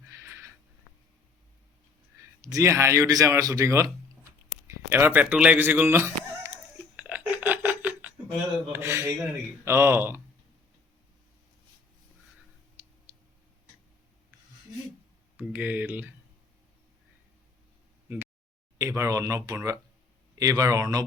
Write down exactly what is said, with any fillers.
যি হাঁহি উঠিছে আমাৰ শ্বুটিঙত এবাৰ পেটটো ওলাই গুচি গ'ল ন অঁ গেল এইবাৰ অৰ্ণৱ বনোৱা এইবাৰ অৰ্ণৱ